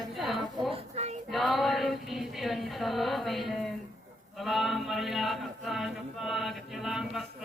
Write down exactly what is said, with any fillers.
Dawa Christian Salome. Salam Maria, Kapsa, Kapsa, Katilang,